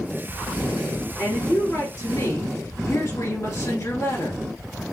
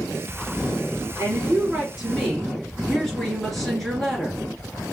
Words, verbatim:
And if you write to me, here's where you must send your letter.